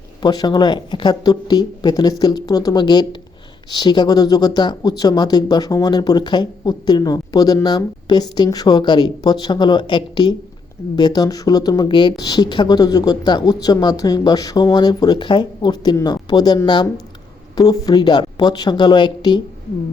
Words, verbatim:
প্রশ্ন হলো একাত্তরটি বেতন স্কেল পূর্ণতম গেট, শিক্ষাগত যোগ্যতা উচ্চ মাধ্যমিক বা সমমানের পরীক্ষায় উত্তীর্ণ। পদের নাম পেস্টিং সহকারী। পদ সংখ্যা হলো একটি, বেতন ষোলোতম গ্রেড, শিক্ষাগত যোগ্যতা উচ্চ মাধ্যমিক বা সমমানের পরীক্ষায় উত্তীর্ণ। পদের নাম প্রুফ রিডার। পদ সংখ্যা হলো একটি,